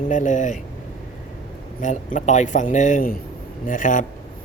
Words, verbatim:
ได้เลยมามาต่ออีกฝั่งหนึ่งนะครับ